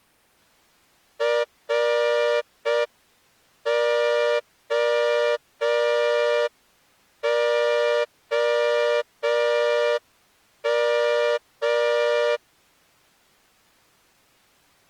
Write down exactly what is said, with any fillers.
(no speech)